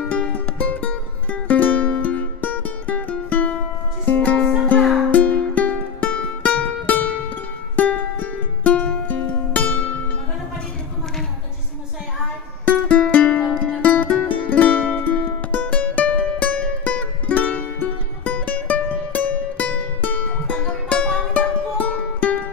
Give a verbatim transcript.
(no speech)